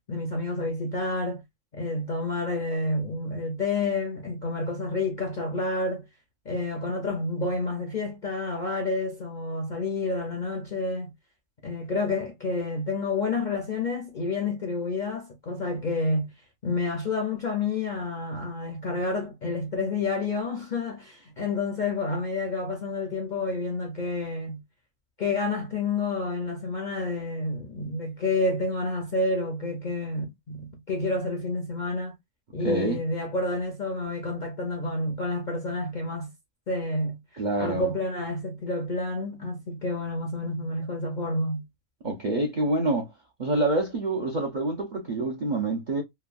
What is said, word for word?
de mis amigos a visitar, eh, tomar eh, un- el té, eh, comer cosas ricas, charlar, eh, o con otros voy más de fiesta, a bares o salir a la noche. Eh, creo que, que tengo buenas relaciones y bien distribuidas, cosa que me ayuda mucho a mí a, a descargar el estrés diario. Entonces, a medida que va pasando el tiempo, voy viendo qué, qué ganas tengo en la semana de, de qué tengo ganas de hacer o qué, qué, qué quiero hacer el fin de semana. Ok, Y de acuerdo en eso me voy contactando con, con las personas que más se claro. acoplan a ese estilo de plan. Así que bueno, más o menos me manejo de esa forma. Ok, qué bueno. O sea, la verdad es que yo, o sea, lo pregunto porque yo últimamente